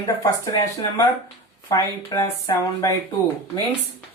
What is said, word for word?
The first rational number five plus seven by two means